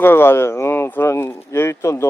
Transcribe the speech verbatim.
가가 어, 그런 여윳돈도